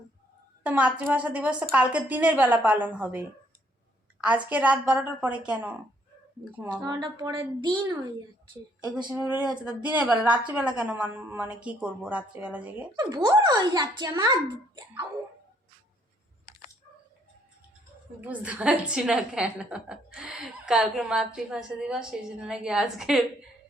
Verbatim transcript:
তো মাতৃভাষা দিবস তো কালকে দিনের বেলা পালন হবে, আজকে রাত বারোটার পরে কেন ঘুমাবো? পরের দিন হয়ে যাচ্ছে, একুশে ফেব্রুয়ারি হচ্ছে, তো দিনের বেলা রাত্রিবেলা কেন মানে কি করবো রাত্রিবেলা জেগে? ভোর হয়ে যাচ্ছে আমার, বুঝতে পারছি না কেন কালকে মাতৃভাষা দিবস সেই জন্য নাকি আজকে